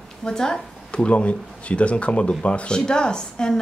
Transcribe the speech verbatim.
What's that? Too long. She doesn't come out the bus, right? She does, and